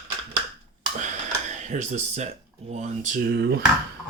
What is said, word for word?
Here's the set. One, two,